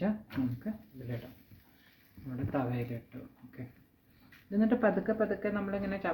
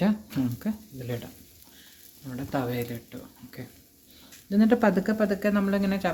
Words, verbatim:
നമുക്ക് ഇതിലിടാം. നമ്മുടെ തവയിലിട്ടു. ഓക്കെ. എന്നിട്ട് പതുക്കെ പതുക്കെ നമ്മളിങ്ങനെ